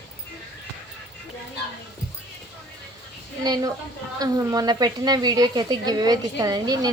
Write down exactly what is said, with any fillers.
నేను మొన్న పెట్టిన వీడియోకి అయితే గివ్ అవే తీస్తానండి. నేను